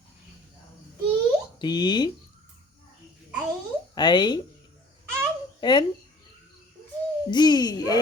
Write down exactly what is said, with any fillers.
T I N G